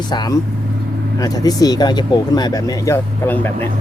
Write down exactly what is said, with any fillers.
ที่สามฉากที่สี่กำลังจะโผล่ขึ้นมาแบบนี้ยอดกำลังแบบนี้